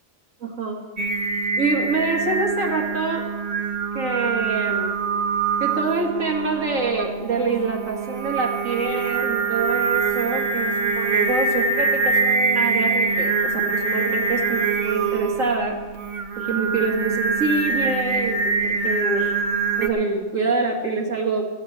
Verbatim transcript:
Ajá. Y me decías hace rato que, que todo el tema de, de la hidratación de la piel y todo eso, que es un buen negocio. Fíjate que es un área en el que, o sea, personalmente estoy pues muy interesada, porque mi piel es muy sensible, y pues porque pues el cuidado de la piel es algo